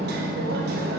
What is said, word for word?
(no speech)